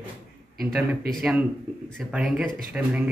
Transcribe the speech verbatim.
inter में PCM से पढ़ेंगे, स्ट्रीम लेंगे